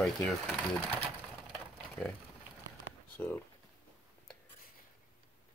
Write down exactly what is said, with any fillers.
right there if it did. Okay, so